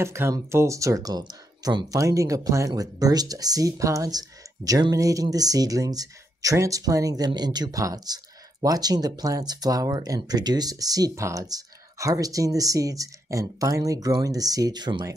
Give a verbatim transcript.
have come full circle from finding a plant with burst seed pods, germinating the seedlings, transplanting them into pots, watching the plants flower and produce seed pods, harvesting the seeds, and finally growing the seeds from my